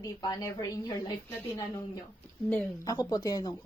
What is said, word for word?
Di pa, never in your life na tinanong nyo. No. Ako po tinanong ko.